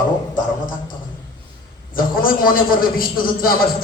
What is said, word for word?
ধারণা থাকতো না। যখন ওই মনে পড়বে বিষ্ণুদূতরা আমার